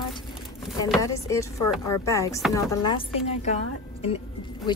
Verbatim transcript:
And that is it for our bags. Now the last thing I got, and which